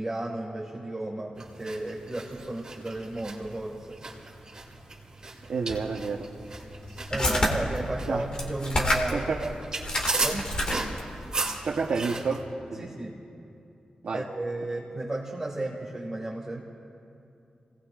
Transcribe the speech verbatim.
Milano invece di Roma, perché è la più conosciuta del mondo forse. È vero, è vero. Eh, facciamo no. un... Tocca... Tocca a te, giusto? Sì, sì. Vai. Eh, ne faccio una semplice, rimaniamo sempre.